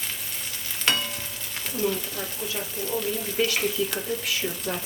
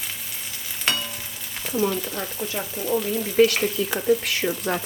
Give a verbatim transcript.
Tamamdır, artık ocaktan alayım. Bir beş dakikada pişiyor zaten.